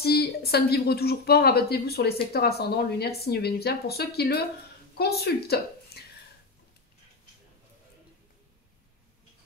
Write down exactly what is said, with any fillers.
Si ça ne vibre toujours pas, rabattez-vous sur les secteurs ascendants, lunaire, signe vénusien pour ceux qui le consultent.